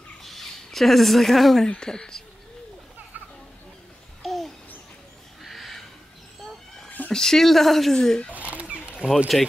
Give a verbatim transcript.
Jazz is like, I want to touch. She loves it. Oh, Jake.